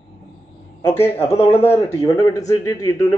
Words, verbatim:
okay, അപ്പോൾ നമ്മളെന്താ T വണ്ണിന് വെട്ടിച്ച് കിട്ടി ടി ടുവിന്